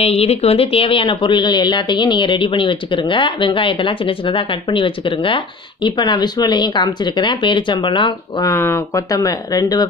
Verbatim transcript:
இதுக்கு வந்து தேவையான பொருட்கள் எல்லாத்தையும் நீங்கள் ரெடி பண்ணி வச்சுக்கிறங்க. வெங்காயத்தெல்லாம் சின்ன சின்னதாக கட் பண்ணி வச்சுக்கிறங்க. இப்போ நான் விஷுவலையும் காமிச்சிருக்கிறேன். பேரிச்சம்பழம், கொத்தமல்லி, ரெண்டு